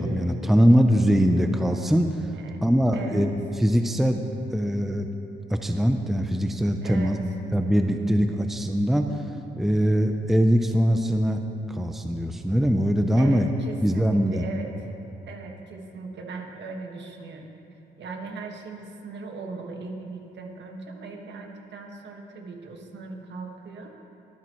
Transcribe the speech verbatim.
Yani tanıma düzeyinde kalsın ama e, fiziksel e, açıdan, yani fiziksel temas, yani birliktelik açısından e, evlilik sonrasına kalsın diyorsun, öyle mi? Öyle daha mı Evet, kesinlikle gizemli? evet. Evet, kesinlikle ben öyle düşünüyorum. Yani her şey bir sınırı olmalı evlilikten önce ama evlendikten sonra tabii ki o sınırı kalkıyor.